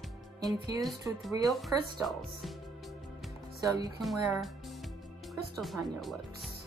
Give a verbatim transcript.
infused with real crystals. So you can wear crystals on your lips.